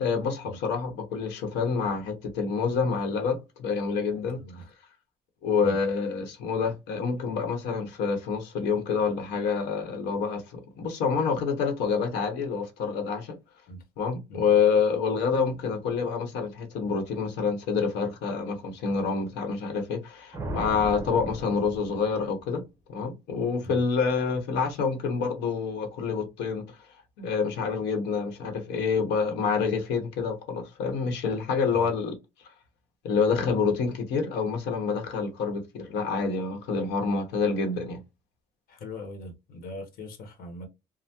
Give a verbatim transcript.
أه بصحى بصراحة باكل الشوفان مع حتة الموزة مع اللبن، بتبقى جميلة جدا. واسمه ده آه، ممكن بقى مثلا في, في نص اليوم كده ولا حاجة، اللي هو بقى في بص عموما هو واخدها تلات وجبات عادي، اللي هو فطار غدا عشاء. تمام. و- والغدا ممكن اكل لي بقى مثلا حتة بروتين، مثلا صدر فرخة مية وخمسين جرام بتاع مش عارف ايه، مع طبق مثلا رز صغير او كده. تمام. وفي ال- في العشاء ممكن برضو اكل لي بيضتين، آه، مش عارف جبنة مش عارف ايه، وب- مع رغيفين كده وخلاص. فاهم؟ مش الحاجة اللي هو ال- اللي بدخل بروتين كتير او مثلا بدخل كارب كتير، لا عادي واخد الحوار معتدل جدا يعني. حلو أوي ده ده اختيار صح عامة.